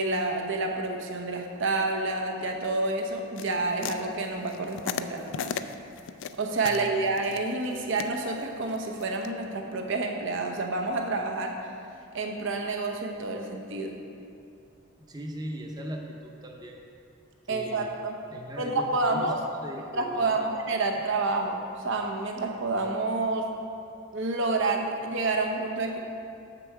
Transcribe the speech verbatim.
de la, de la producción de las tablas, ya todo eso, ya es algo que nos va a corresponder. O sea, la idea es iniciar nosotros como si fuéramos nuestras propias empleadas, o sea, vamos a trabajar en pro del negocio en todo el sentido. Sí, sí, y esa es la actitud también. Exacto. Mientras podamos, mientras podamos generar trabajo, o sea, mientras podamos lograr llegar a un punto de